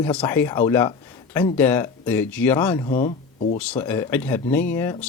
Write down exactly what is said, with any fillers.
صحيح أو لا، عند جيرانهم وعندها بنية